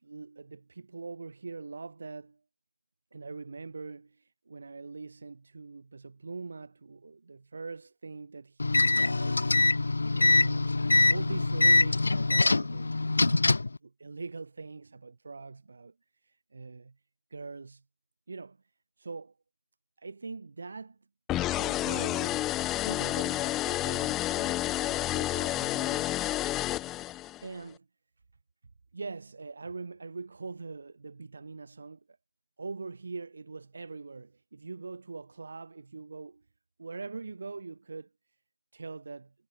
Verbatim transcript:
l- the people over here love that. And I remember when I listened to Peso Pluma, to the first thing that he does, uh, all these lyrics about illegal things, about drugs, about uh, girls, you know. So I think that and yes, uh, I rem- I recall the the Vitamina song. Over here, it was everywhere. If you go to a club, if you go wherever you go, you could tell that